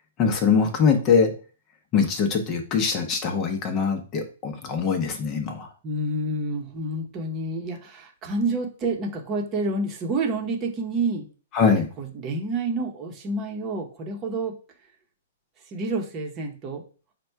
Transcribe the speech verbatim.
なんかそれも含めて、もう一度ちょっとゆっくりしたした方がいいかなって、おなんか思いですね、今は。うーん、ほんとに。いや、感情ってなんかこうやって論理すごい論理的に、はい。こう恋愛のおしまいをこれほどし理路整然と